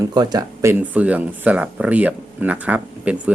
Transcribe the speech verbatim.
ก็จะเป็นเฟืองสลับเรียบนะครับเป็นเฟือง